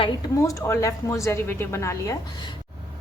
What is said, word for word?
Right most और left most derivative बना लिया है।